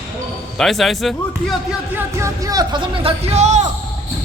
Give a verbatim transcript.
나이스 나이스. 오, 뛰어 뛰어 뛰어 뛰어 뛰어. 다섯 명 다 뛰어.